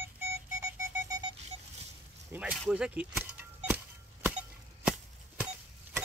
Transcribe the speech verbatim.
Tem mais coisa aqui.